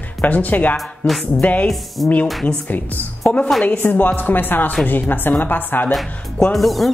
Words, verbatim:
pra gente chegar nos dez mil inscritos. Como eu falei, esses boatos começaram a surgir na semana passada, quando um